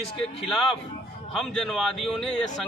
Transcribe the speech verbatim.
इसके खिलाफ हम जनवादियों ने ये